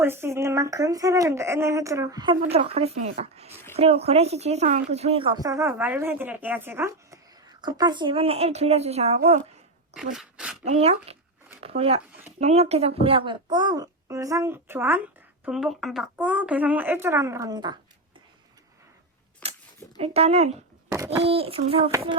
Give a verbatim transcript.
볼 수 있는 만큼 설명을 해보도록, 해보도록 하겠습니다. 그리고 거래시 주의사항 그 종이가 없어서 말로 해드릴게요. 제가 급하시 이번에 일 돌려주셔야 하고, 뭐 농력 보유, 농력 계좌 보유하고 있고, 물상 교환 돈복 안 받고 배송은 일주일 안으로 갑니다. 일단은 이 정사국 슬롯